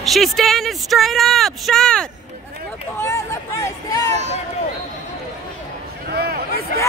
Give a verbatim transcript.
She's standing straight up. Shot. Look for it. Look for it. Stand.